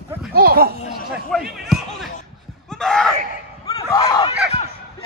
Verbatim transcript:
Oh! Wait!